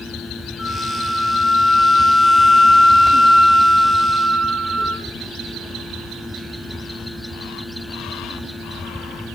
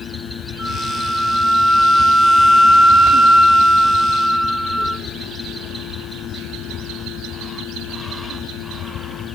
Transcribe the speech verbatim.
(no speech)